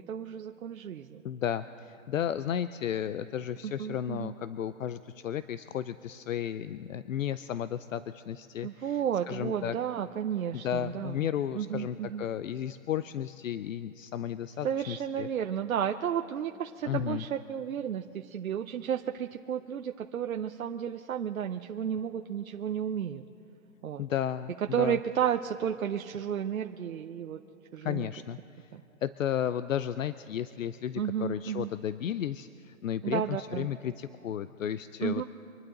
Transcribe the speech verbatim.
Это уже закон жизни. Да. Да, знаете, это же все все Мгм, равно мгм. как бы у каждого человека исходит из своей, э, несамодостаточности, Вот, скажем вот, так. да, конечно, Да, в да. меру, Мгм, скажем так, мгм. э, и испорченности, и Совершенно самонедостаточности. верно, да. Это вот, мне кажется, это Мгм. больше от неуверенности в себе. Очень часто критикуют люди, которые на самом деле сами, да, ничего не могут и ничего не умеют. Вот. Да, И которые да, питаются только лишь чужой энергией и вот чужими конечно. какими-то. Это вот даже, знаете, если есть люди, Мгм, которые мгм. чего-то добились, но и при этом все Да-да-да. время критикуют. То есть, э, вот Мгм.